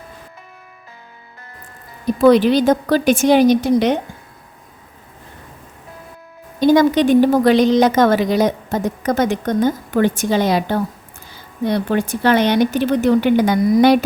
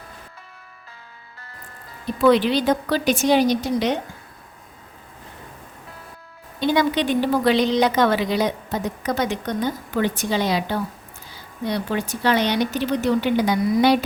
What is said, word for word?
ഇപ്പോൾ ഒരുവിധമൊക്കെ ഒട്ടിച്ച് കഴിഞ്ഞിട്ടുണ്ട്. ഇനി നമുക്ക് ഇതിൻ്റെ മുകളിലുള്ള കവറുകൾ പതുക്കെ പതുക്കെ ഒന്ന് പൊളിച്ച് കളയാം കേട്ടോ. പൊളിച്ച് കളയാൻ ഇത്തിരി ബുദ്ധിമുട്ടുണ്ട്. നന്നായിട്ട്